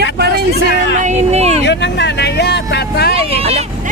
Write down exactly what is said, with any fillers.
Pa rin sa Maine. Yun ang nanay, tatay.